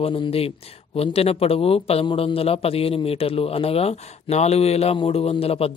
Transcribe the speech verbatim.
ఉంది. వంతెన పొడవు పదమూడు వందల పదిహేను మీటర్లు అనగా నాలుగు వేల మూడు వందల పద్నాలుగు